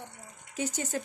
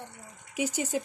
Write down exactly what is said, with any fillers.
किस चीज़ से